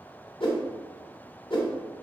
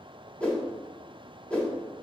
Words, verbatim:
(no speech)